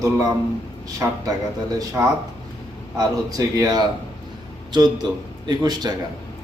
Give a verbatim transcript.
ধরলাম ষাট টাকা, তাহলে সাত আর হচ্ছে গিয়া চোদ্দো, একুশ টাকা।